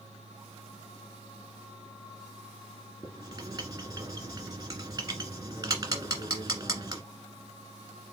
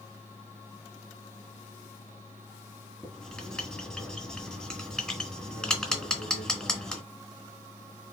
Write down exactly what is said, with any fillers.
(no speech)